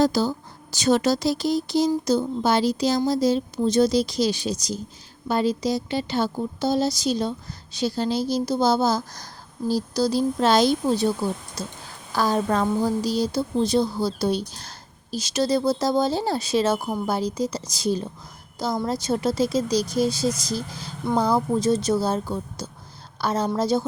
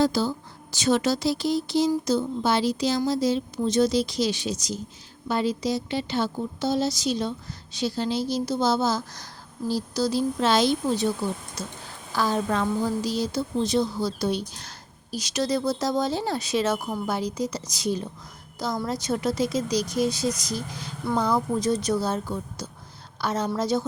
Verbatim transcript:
তো ছোটো থেকেই কিন্তু বাড়িতে আমাদের পুজো দেখে এসেছি। বাড়িতে একটা ঠাকুরতলা ছিল, সেখানেই কিন্তু বাবা নিত্যদিন প্রায়ই পুজো করত। আর ব্রাহ্মণ দিয়ে তো পুজো হতোই, ইষ্টদেবতা বলে না সেরকম বাড়িতে ছিল। তো আমরা ছোট থেকে দেখে এসেছি মাও পুজোর জোগাড় করতো। আর আমরা যখন